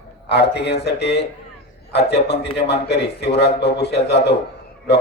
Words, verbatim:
आर्थिक यांसाठी आजच्या पंक्तीचे मानकरी शिवराज बाबूशा जाधव